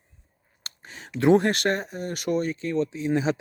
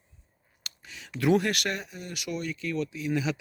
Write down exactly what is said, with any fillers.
Друге ще, що який от і негатив.